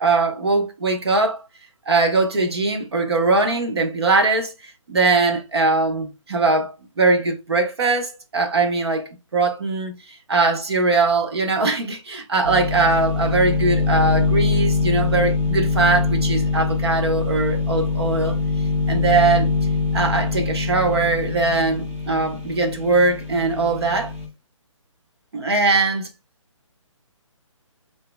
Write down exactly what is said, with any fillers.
uh, woke, wake up, uh, go to a gym or go running, then Pilates, then um, have a very good breakfast. Uh, I mean, like protein, uh, cereal, you know, like uh, like uh, a very good uh, grease, you know, very good fat, which is avocado or olive oil, and then uh, I take a shower, then uh, begin to work and all of that. And